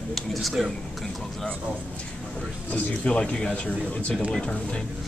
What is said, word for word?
We just couldn't, couldn't close it out. Does you feel like you guys are N C double A tournament team?